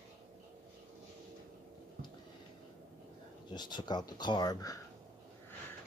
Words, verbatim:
Just took out the carb.